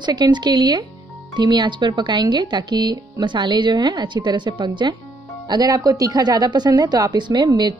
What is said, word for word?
Seconds के लिए धीमी आंच पर पकाएंगे ताकि मसाले जो हैं अच्छी तरह से पक जाएं। अगर आपको तीखा ज़्यादा पसंद है तो आप इसमें मिर्च